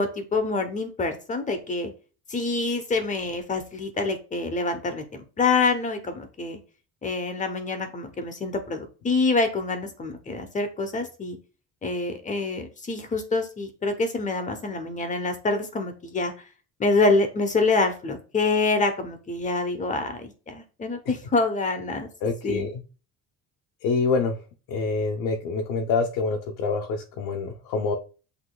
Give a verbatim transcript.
tipo morning person, de que sí se me facilita le que levantarme temprano y como que, eh, en la mañana como que me siento productiva y con ganas como que de hacer cosas y, eh eh, sí, justo sí, creo que se me da más en la mañana. En las tardes como que ya me duele me suele dar flojera, como que ya digo: "Ay, ya, ya no tengo ganas", sí. Okey. Y bueno, eh, me me comentabas que, bueno, tu trabajo es como en home